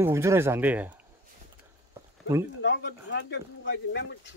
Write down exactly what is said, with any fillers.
운전해서 안 돼. 운...